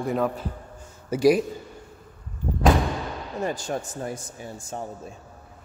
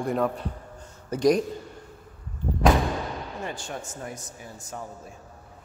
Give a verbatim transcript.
Holding up the gate, and then it shuts nice and solidly.